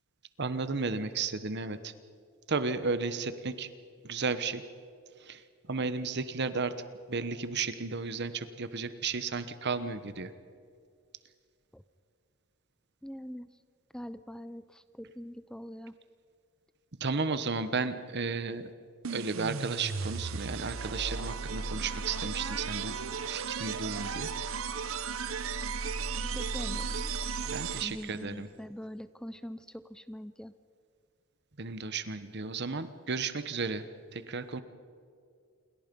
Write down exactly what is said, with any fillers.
Anladım ne demek istediğini, evet. Tabii öyle hissetmek güzel bir şey. Ama elimizdekiler de artık belli ki bu şekilde, o yüzden çok yapacak bir şey sanki kalmıyor geriye. Yani galiba evet, dediğin gibi oluyor. Tamam, o zaman ben eee, öyle bir arkadaşlık konusunda, yani arkadaşlarım hakkında konuşmak istemiştim, senden fikrini duyayım diye. Teşekkür ederim. Ben teşekkür ederim. Birbirimizle böyle konuşmamız çok hoşuma gidiyor. Benim de hoşuma gidiyor. O zaman görüşmek üzere. Tekrar kon